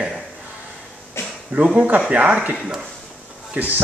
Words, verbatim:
लोगों का प्यार कितना कि